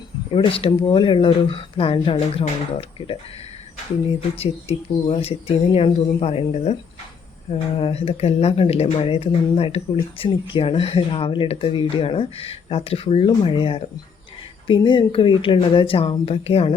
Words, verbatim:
ഇവിടെ ഇഷ്ടംപോലെയുള്ളൊരു പ്ലാന്റാണ് ground orchid. പിന്നെ ഇത് ചെത്തിപ്പൂവ്, ചെത്തി തന്നെയാണെന്ന് തോന്നുന്നു പറയേണ്ടത്. ഇതൊക്കെ എല്ലാം കണ്ടില്ലേ, മഴയത്ത് നന്നായിട്ട് കുളിച്ച് നിൽക്കുകയാണ്. രാവിലെ എടുത്ത വീഡിയോ ആണ്. രാത്രി ഫുള്ള് മഴയായിരുന്നു. പിന്നെ ഞങ്ങൾക്ക് വീട്ടിലുള്ളത് ചാമ്പക്കയാണ്.